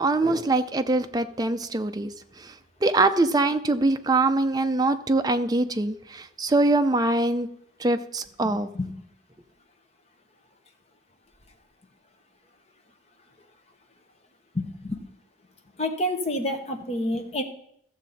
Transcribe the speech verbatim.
almost like adult bedtime stories. They are designed to be calming and not too engaging, so your mind drifts off. I can see the appeal.